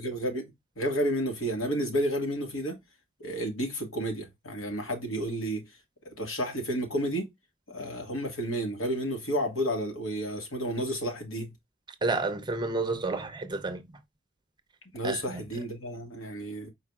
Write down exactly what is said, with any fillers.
غير غبي غير غبي منه فيه. انا بالنسبه لي غبي منه فيه ده البيك في الكوميديا. يعني لما حد بيقول لي رشح لي فيلم كوميدي، آه، هما فيلمين: غبي منه فيه وعبود على ال- واسمه ده والناظر صلاح الدين. لا، فيلم الناظر صراحة في حتة تانية. ناظر صلاح الدين ده يعني